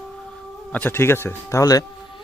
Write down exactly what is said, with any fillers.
আচ্ছা ঠিক আছে, তাহলে